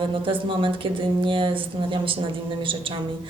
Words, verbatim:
No to jest moment, kiedy nie zastanawiamy się nad innymi rzeczami.